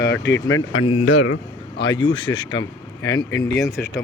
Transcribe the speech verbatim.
treatment under Ayush system and Indian system